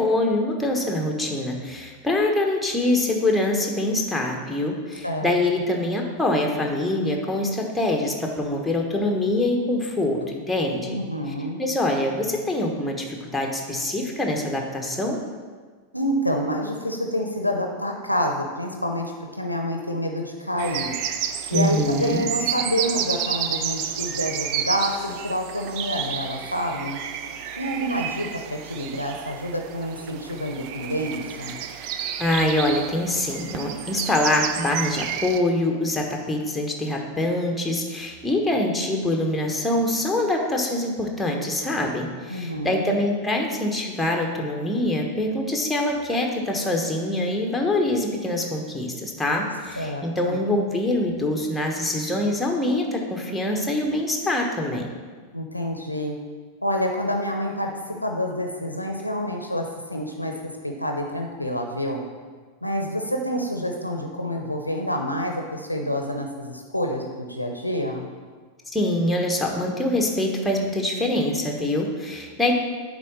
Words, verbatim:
apoio e mudança na rotina, para garantir segurança e bem-estar, viu? Daí ele também apoia a família com estratégias para promover autonomia e conforto, entende? Uhum. Mas olha, você tem alguma dificuldade específica nessa adaptação? Então, mais difícil tem sido adaptar a casa, principalmente porque a minha mãe tem medo de cair. E aí também Uhum. não sabemos até onde a gente deve ajudar se o próprio lugar dela, sabe? Tem alguma dica para equilibrar essa ajuda com um incentivo independente? Ai, olha, tem sim. Então, instalar barras de apoio, usar tapetes antiderrapantes e garantir boa iluminação são adaptações importantes, sabe? Daí Uhum. também, para incentivar a autonomia, pergunte se ela quer tentar sozinha e valorize pequenas conquistas, tá? Então, Certo. envolver o idoso nas decisões aumenta a confiança e o bem-estar também. Entendi. Olha, quando a minha mãe participa das decisões, realmente ela se sente mais respeitada e tranquila, viu? Mas você tem sugestão de como envolver ainda mais a pessoa idosa nessas escolhas do dia a dia? Sim, olha só, manter o respeito faz muita diferença, viu? Daí